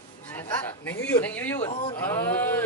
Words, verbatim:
Neng Yuyun. Neng Yuyun. Oh, Neng Yuyun.